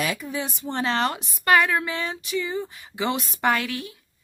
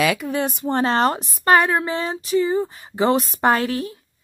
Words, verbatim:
Check this one out. Spider-Man two. Go Spidey.